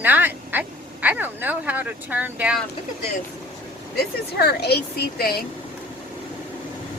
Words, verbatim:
Not, I, I don't know how to turn down. Look at this. This is her A C thing.